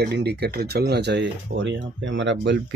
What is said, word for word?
Indicator चलना चाहिए। और यहाँ पे हमारा बल्ब